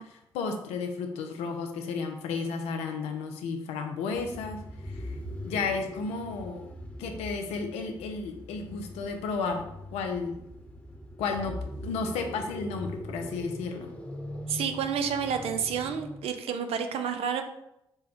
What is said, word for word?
postre de frutos rojos que serían fresas, arándanos y frambuesas. Ya es como que te des el, el, el, el gusto de probar cuál, cuál no, no sepas el nombre, por así decirlo. Sí, cuál me llame la atención, el que me parezca más raro,